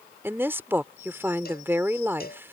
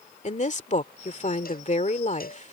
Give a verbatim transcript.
In this book, you find the very life